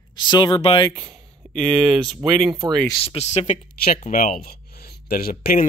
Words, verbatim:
Silverbike is waiting for a specific check valve that is a pain in the